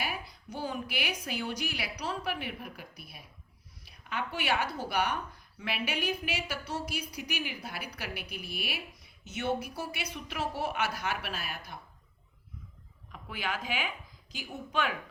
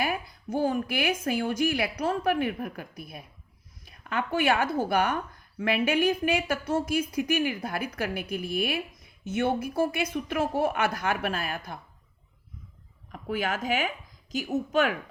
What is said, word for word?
है वो उनके संयोजी इलेक्ट्रॉन पर निर्भर करती है। आपको याद होगा मेंडलीफ ने तत्वों की स्थिति निर्धारित करने के लिए यौगिकों के सूत्रों को आधार बनाया था। आपको याद है कि ऊपर